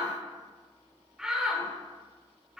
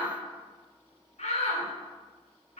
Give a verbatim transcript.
(no speech)